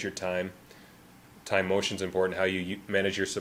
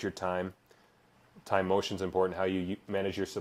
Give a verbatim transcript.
your time. Time motion is important, how you manage your